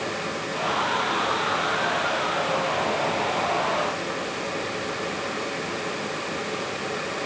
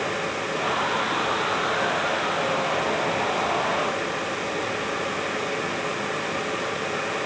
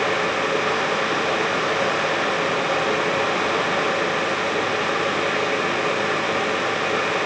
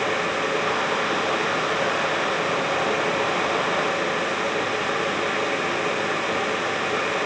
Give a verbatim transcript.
(no speech)